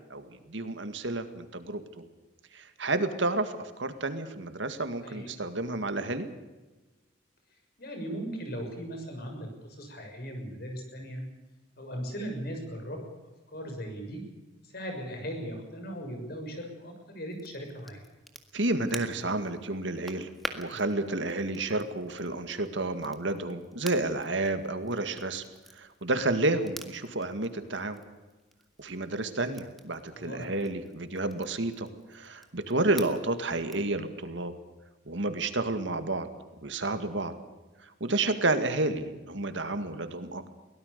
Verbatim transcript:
أو يديهم أمثلة من تجربته. حابب تعرف أفكار تانية في المدرسة ممكن صحيح. نستخدمها مع الأهالي؟ يعني ممكن لو في مثلا عندك قصص حقيقية من مدارس تانية أو أمثلة لناس جربوا أفكار زي دي تساعد الأهالي يقتنعوا ويبدأوا يشاركوا أكتر، يا ريت تشاركها معايا. في مدارس عملت يوم للعيلة وخلت الأهالي يشاركوا في الأنشطة مع أولادهم زي ألعاب أو ورش رسم، وده خلاهم يشوفوا أهمية التعاون. وفي مدارس تانية بعتت رائع. للأهالي فيديوهات بسيطة بتوري لقطات حقيقية للطلاب وهم بيشتغلوا مع بعض ويساعدوا بعض، وده شجع الأهالي إن هم يدعموا ولادهم أكتر.